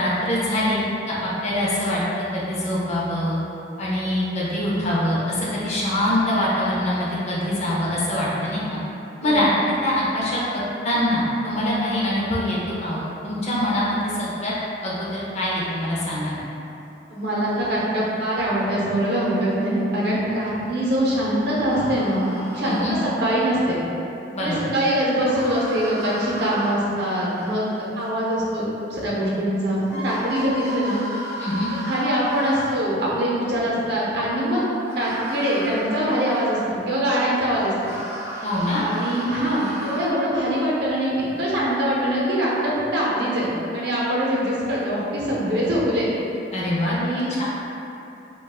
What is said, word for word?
रात्र झाली तर आपल्याला असं वाटतं कधी झोपावं आणि कधी उठावं, असं कधी शांत वातावरणामध्ये कधी जावं असं वाटतं नाही का? मग रात्री त्या आकाशात बघताना तुम्हाला काही अनुभव येतो का हो? तुमच्या मनामध्ये सगळ्यात अगोदर काय येतं मला सांगा ना? मला तर रात्र फार आवडते असं बोलायला हरकत नाही. कारण रात्री जो शांतता असते ना, ती शांतता सकाळी नसते. म्हणजे बरोबर. सकाळी गजबज सुरू असते, लोकांची कामं असतात, मग आवाज असतो खूप साऱ्या गोष्टींचा. पण रात्री जर दिसलं ना, हं, खाली आपण असतो, आपले विचार असतात आणि मग रा किडे त्यांचा भारी आवाज असतो किंवा गाण्यांचा आवाज असतो. हो ना? आणि हां, तेव्हा एवढं भारी वाटतं ना आणि इतकं शांत वाटतं ना, की रात्र फक्त आपलीच आहे आणि आपणच एक्झिस्ट करतो. बाकी सगळे झोपलेत अरे वाह! आणि किती छान.